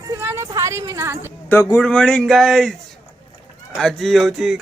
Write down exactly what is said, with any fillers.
तो good morning guys, आज हूँ